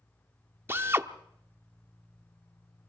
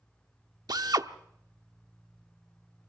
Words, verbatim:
(no speech)